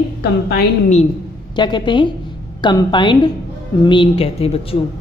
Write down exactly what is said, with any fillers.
Combined mean, क्या कहते हैं? कंबाइंड मीन कहते हैं बच्चों।